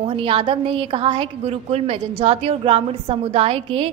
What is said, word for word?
मोहन यादव ने ये कहा है कि गुरुकुल में जनजातीय और ग्रामीण समुदाय के